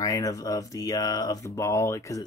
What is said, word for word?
of of the uh, of the ball because it